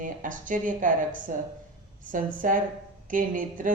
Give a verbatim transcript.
आश्चर्यकारक संसार के नेत्र